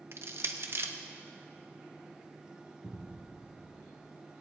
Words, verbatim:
(no speech)